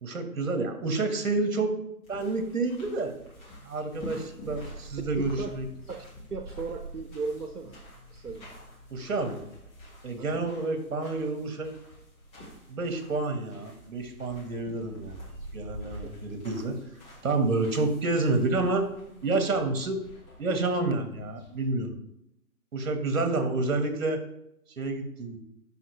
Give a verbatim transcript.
Uşak güzel yani. Uşak seyri çok benlik değildi de arkadaşlar sizle görüşmek. Açıklık yap sonra bir yorumlasana kısaca. Uşak mı? E, genel olarak bana göre Uşak beş puan ya. beş puan diyebilirim yani. Genellerden gerekirse. Tam böyle çok gezmedik ama yaşar mısın? Yaşamam yani ya. Bilmiyorum. Uşak güzeldi ama özellikle şeye gittim.